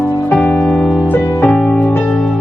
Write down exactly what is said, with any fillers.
(no speech)